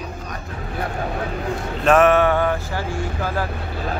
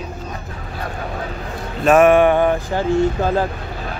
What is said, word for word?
لا شريك لك